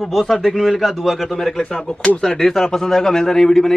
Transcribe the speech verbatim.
बहुत सारा देखने मिलेगा। दुआ करता हूँ मेरा कलेक्शन आपको खूब सारा ढेर सारा पसंद आएगा। मिलता है नई वीडियो में।